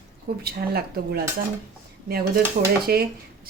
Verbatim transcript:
खूप छान लागतो गुळाचा. मी अगोदर थोडेसे